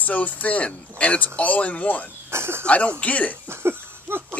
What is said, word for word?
so thin, and it's all in one. I don't get it.